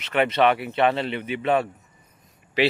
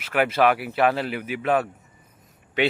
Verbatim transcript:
subscribe sa aking channel, Livdy Vlog. Facebook